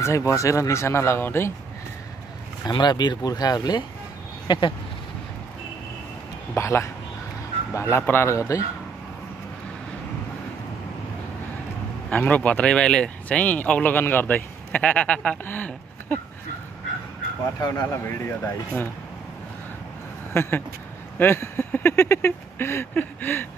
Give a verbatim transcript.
चाहिँ बसेर निशाना लगाउँदै हाम्रा वीर पुर्खाहरूले भाला भाला प्रहार गर्दै हाम्रो भद्रै भाइले चाहिँ अवलोकन गर्दै पठाउनला भिडियो दाइ